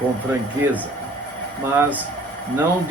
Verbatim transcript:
com franqueza, mas não